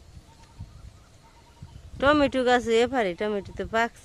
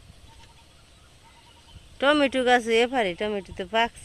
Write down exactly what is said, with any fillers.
Tomato গাছে এপারে tomato তো পাকছে।